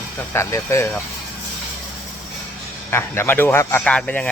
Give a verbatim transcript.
เครื่องตัดเลเซอร์ครับอ่ะเดี๋ยวมาดูครับอาการเป็นยังไง